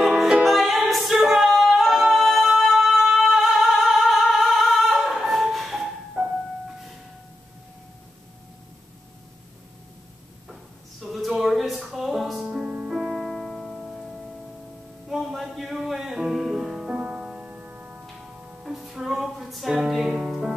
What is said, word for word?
So the door is closed, won't let you in, and through pretending